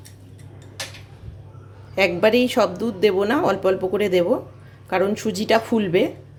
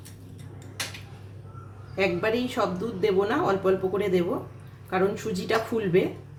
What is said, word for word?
একবারেই সব দুধ দেব না, অল্প অল্প করে দেব, কারণ সুজিটা ফুলবে।